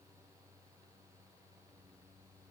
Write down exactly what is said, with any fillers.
(no speech)